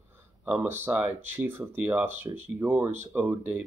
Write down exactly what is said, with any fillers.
Amasai, chief of the officers, yours, O David.